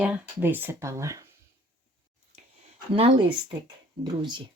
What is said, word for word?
Я висипала. На листик, друзі,